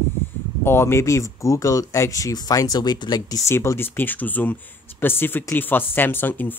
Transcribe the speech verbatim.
or maybe if Google actually finds a way to like disable this pinch to zoom specifically for Samsung in